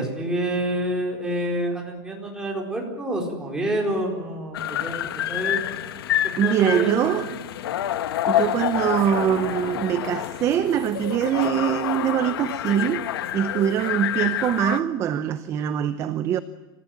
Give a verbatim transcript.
¿Sigue eh, atendiendo en el aeropuerto o se movieron? O, o sea, Mira, yo, yo cuando me casé me retiré de, de Bonita Hill y estuvieron un tiempo más. Bueno, la señora Morita murió